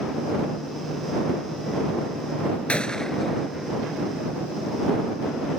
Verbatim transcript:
(no speech)